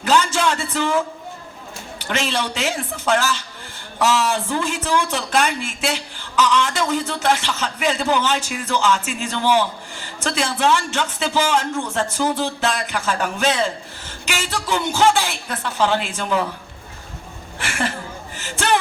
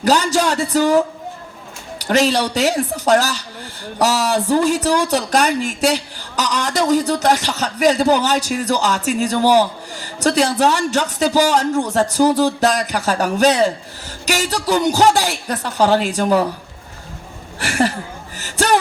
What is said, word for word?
ganja de chu rei lo te en safara a zu hi chu tolkar ni te a a de hi chu ta thakhat vel te bo ngai thin chu a chin hi chu mo chu tiang jan drugs te po an ru za chu chu ta thakhat ang vel ke chu kum kho dai ka safara ni chu mo chu